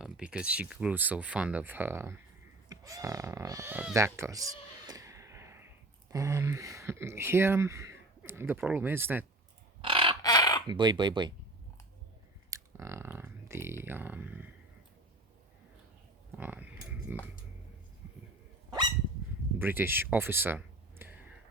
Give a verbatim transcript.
uh, because she grew so fond of her, of her dactyls. Um, here, the problem is that boy, boy, boy. Uh, the um, um, British officer